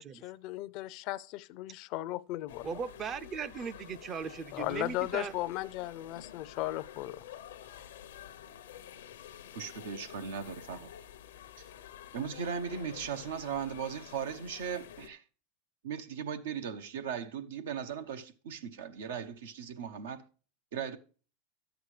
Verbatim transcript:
چرا داری داره شستش روی شارخ میره بالا؟ بابا برگردونید دیگه چالشو دیگه. حالا داداش با من جر و بحث نه، شارخ برو گوش بده، اشکالی نداره. فهم امروز که رای میدیم مهدی شصتون از روند بازی خارج میشه. مهدی دیگه باید بری داداش، یه رای دو دیگه به نظرم داشتی پوش میکرد، یه رای دو کشتی زیر محمد، یه رای دو